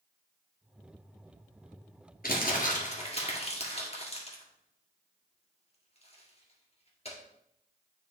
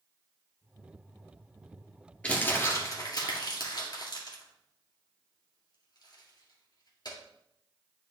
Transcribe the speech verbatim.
(no speech)